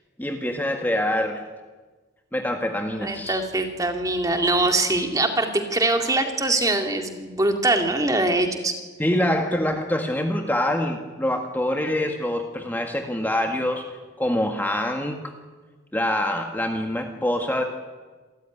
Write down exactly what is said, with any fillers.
y empiezan a crear metanfetamina. Metanfetamina, no, sí. Aparte, creo que la actuación es brutal, ¿no? La de ellos. Sí, la, act- la actuación es brutal. Los actores, los personajes secundarios, como Hank, la, la misma esposa